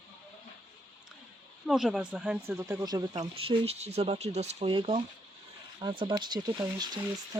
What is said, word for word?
Może Was zachęcę do tego, żeby tam przyjść i zobaczyć do swojego. A zobaczcie, tutaj jeszcze jest